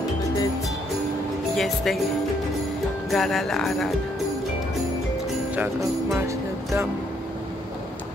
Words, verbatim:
Este gara la Arad. Așa că mă așteptăm